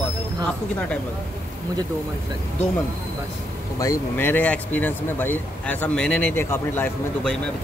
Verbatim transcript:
हाँ। आपको कितना टाइम लगा? मुझे दो मंथ लगे। दो मंथ बस। तो भाई मेरे एक्सपीरियंस में भाई ऐसा मैंने नहीं देखा अपनी लाइफ में दुबई में।